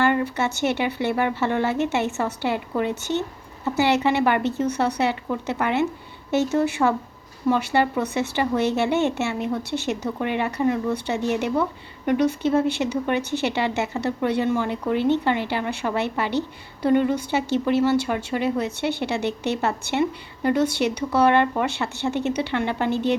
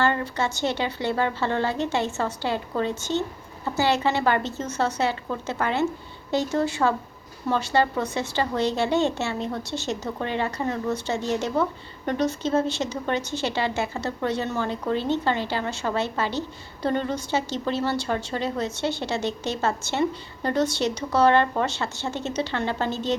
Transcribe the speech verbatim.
আমার কাছে এটার ফ্লেভার ভালো লাগে তাই সসটা অ্যাড করেছি। আপনারা এখানে বারবিকিউ সস অ্যাড করতে পারেন। এই তো সব মশলার প্রসেসটা হয়ে গেলে এতে আমি হচ্ছে সেদ্ধ করে রাখা নুডলসটা দিয়ে দেব। নুডলস কীভাবে সেদ্ধ করেছি সেটা আর দেখানোর প্রয়োজন মনে করিনি, কারণ এটা আমরা সবাই পারি। তো নুডলসটা কী পরিমাণ ঝরঝরে হয়েছে সেটা দেখতেই পাচ্ছেন। নুডলস সেদ্ধ করার পর সাথে সাথে কিন্তু ঠান্ডা পানি দিয়ে